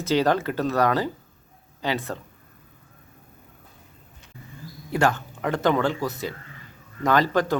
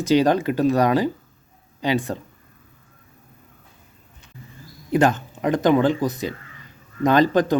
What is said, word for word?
ചെയ്താൽ കിട്ടുന്നതാണ് ആൻസർ. ഇതാ അടുത്ത മോഡൽ ക്വസ്റ്റ്യൻ. നാൽപ്പത്തൊമ്പത്